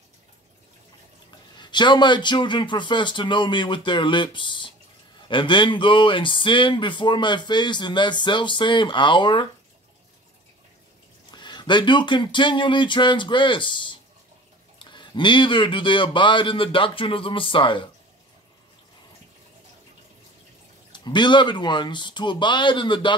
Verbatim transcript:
Shall my children profess to know me with their lips, and then go and sin before my face in that selfsame hour? They do continually transgress, neither do they abide in the doctrine of the Messiah. Beloved ones, to abide in the doctrine